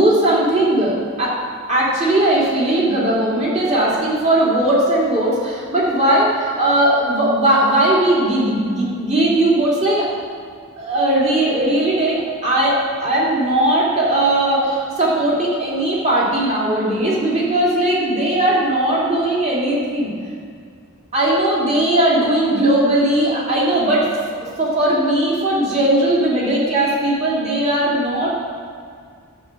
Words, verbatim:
do something. A- Actually, I feel the government is asking for votes and votes, but why? Uh, wh- why why we gi- gi- gave you votes? Like, uh, re- really, Derek, I I am not uh, supporting any party nowadays because like they are not doing anything. I know they are doing globally, I know, but f- for, for me, for general middle class people, they are not